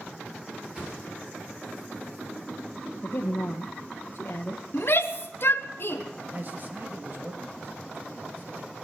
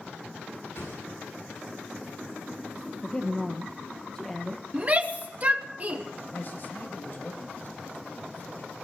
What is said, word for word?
Okay, now she added Mister E.